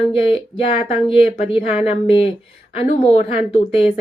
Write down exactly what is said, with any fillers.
ยาตังเยปฏิทานัมเมอนุโมทันตุเต